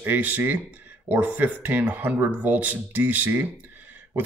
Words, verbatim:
A C or fifteen hundred volts D C with